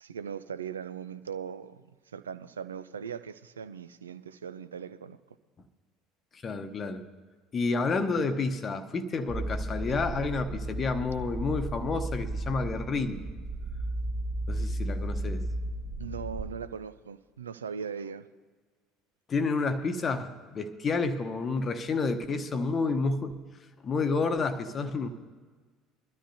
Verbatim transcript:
sí que me gustaría ir en algún momento cercano. O sea, me gustaría que esa sea mi siguiente ciudad en Italia que conozco. Claro, claro. Y hablando de pizza, ¿fuiste por casualidad? Hay una pizzería muy, muy famosa que se llama Guerrín. No sé si la conoces. No, no la conozco, no sabía de ella. Tienen unas pizzas bestiales como un relleno de queso muy, muy, muy gordas que son